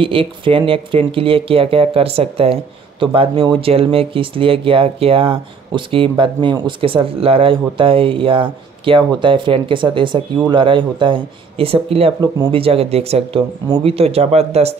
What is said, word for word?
एक फ्रेंड एक फ्रेंड के लिए क्या क्या कर सकता है। तो बाद में वो जेल में किस लिए गया, क्या उसकी बाद में उसके साथ लड़ाई होता है या क्या होता है, फ्रेंड के साथ ऐसा क्यों लड़ाई होता है, ये सब के लिए आप लोग मूवी जाकर देख सकते हो। मूवी तो ज़बरदस्त